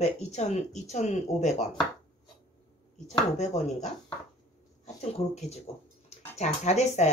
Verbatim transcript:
이천오백 원. 이천오백 원인가? 하여튼 그렇게 주고. 자, 다 됐어요.